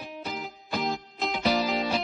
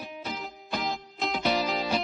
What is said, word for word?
(no speech)